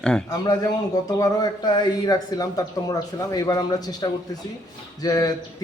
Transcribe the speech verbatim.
আমরা যেমন গতবারও একটা ই রাখছিলাম, তারতম্য রাখছিলাম, এইবার আমরা চেষ্টা করতেছি যে